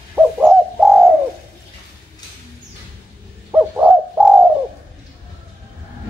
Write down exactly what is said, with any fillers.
(no speech)